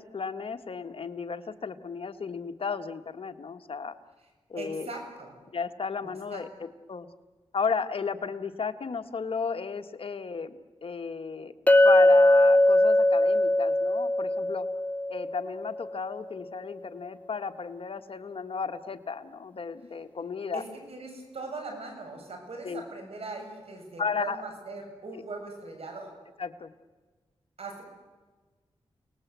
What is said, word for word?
planes en, en diversas telefonías ilimitados de internet, ¿no? O sea, eh, Exacto. ya está a la mano de, de Exacto. todos. Ahora, el aprendizaje no solo es eh, eh, para cosas académicas, ¿no? Por ejemplo, eh, también me ha tocado utilizar el internet para aprender a hacer una nueva receta, ¿no? De, de comida. Es que tienes todo a la mano, o sea, puedes Sí. aprender ahí desde Para, cómo hacer un sí, huevo estrellado exacto. hasta